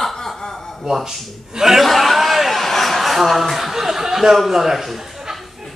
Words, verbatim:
Watch me. Uh, no, not actually.